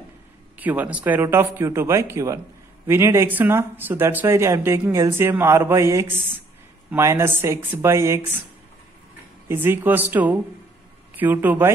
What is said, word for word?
Q one, square root of Q two by Q one. We need x na, so that's why I am taking L C M. R by x minus x by x is equals to Q two by